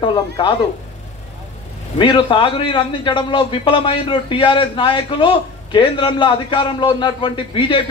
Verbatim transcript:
కాదు. మీరు తాగునీరు అందించడంలో విఫలమైన టిఆర్ఎస్ నాయకులు కేంద్రంలో అధికారంలో ఉన్నటువంటి బీజేపీ